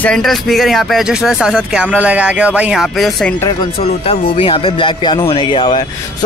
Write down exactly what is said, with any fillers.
Central speaker यहाँ पे adjust होता है, साथ साथ कैमरा लगाया गया है। भाई यहाँ पे जो सेंट्रल कंसोल होता है वो भी यहाँ पे ब्लैक पियानो होने गया हुआ है।